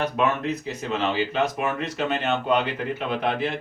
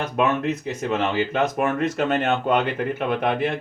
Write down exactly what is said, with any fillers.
Class boundaries कैसे बनाओगे। Class boundaries का मैंने आपको आगे तरीका बता दिया।